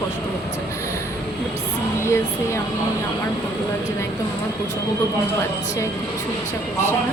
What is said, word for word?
কষ্ট হচ্ছে। But seriously আমি আমার ভালো লাগছে না একদম, আমার প্রচণ্ড ঘুম পাচ্ছে, কিছু ইচ্ছা করছে না।